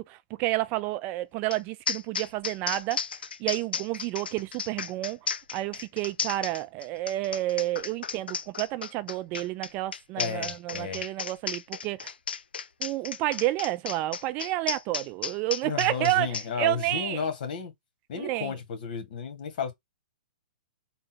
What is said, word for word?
porque aí ela falou, é, quando ela disse que não podia fazer nada, e aí o Gon virou aquele super Gon, aí eu fiquei, cara, é, eu entendo completamente a dor dele naquela, na, é, na, naquele é. negócio ali, porque o, o pai dele é, sei lá, o pai dele é aleatório. Eu, eu, não, eu, eu, eu nem... Nossa, nem, nem me conte, pô, nem, nem falo